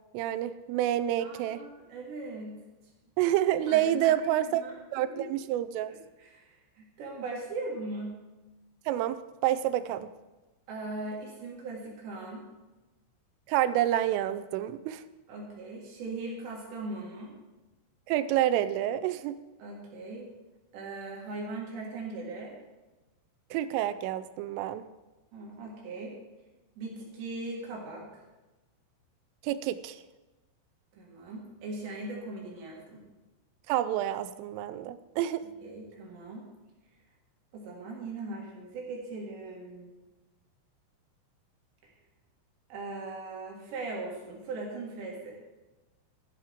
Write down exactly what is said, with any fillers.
Yani M N K. Aa, evet. L'yi de yaparsak dörtlemiş olacağız. Tamam, başlayalım mı? Tamam. Başla bakalım. Ee, isim klasik Kaan. Kardelen yazdım. Okey. Şehir Kastamonu. Kırklareli. Okey. Ee, hayvan kertenkele. Kırk ayak yazdım ben. Ha, okey. Bitki kabak. Kekik. Tamam. Eşyayı da komodini yazdım. Kablo yazdım ben de. Okey, tamam. O zaman yeni harfimize geçelim. Ee, F olsun. Fırat'ın F'si.